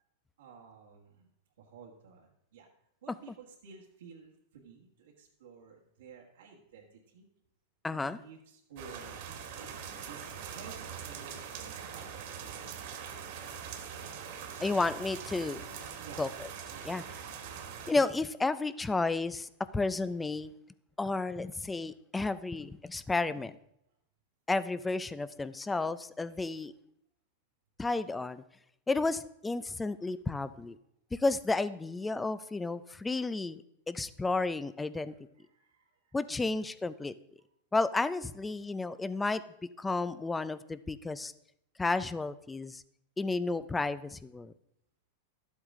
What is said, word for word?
Um, oh, hold on. Yeah. Would people still feel free to explore their identity, Uh-huh. beliefs, or choices again tomorrow? You want me to go Yeah. first? Yeah. You know, if every choice a person made, or let's say every experiment, every version of themselves they tied on, it was instantly public. Because the idea of, you know, freely exploring identity would change completely. Well, honestly, you know, it might become one of the biggest casualties in a no privacy world.